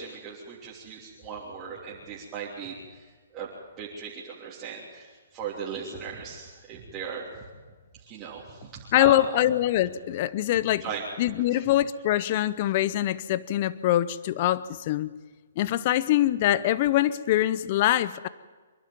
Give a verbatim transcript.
because we've just used one word, and this might be a bit tricky to understand for the listeners if they are, you know, I love I um, love it. Uh, This is like trying. this beautiful expression conveys an accepting approach to autism, emphasizing that everyone experiences life